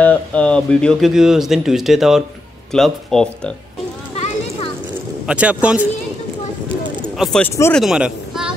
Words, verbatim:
Video क्योंकि उस दिन ट्यूसडे था और क्लब ऑफ था। अच्छा अब कौन सा, अब फर्स्ट फ्लोर है तुम्हारा?